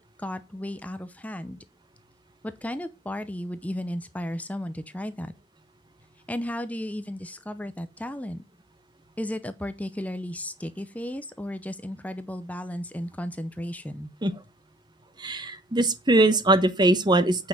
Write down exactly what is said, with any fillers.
got way out of hand. What kind of party would even inspire someone to try that? And how do you even discover that talent? Is it a particularly sticky face or just incredible balance and concentration? The spoons on the face one is